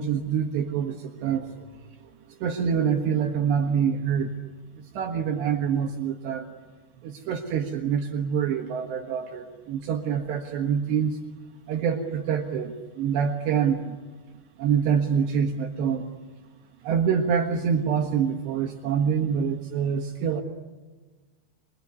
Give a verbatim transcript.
Emotions do take over sometimes, especially when I feel like I'm not being heard. It's not even anger most of the time. It's frustration mixed with worry about our daughter. When something affects her routines, I get protective, and that can unintentionally change my tone. I've been practicing pausing before responding, but it's a skill